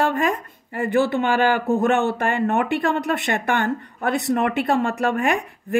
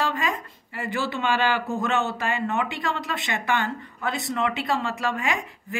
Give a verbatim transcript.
मतलब है जो तुम्हारा कोहरा होता है, नॉटी का मतलब शैतान, और इस नॉटी का मतलब है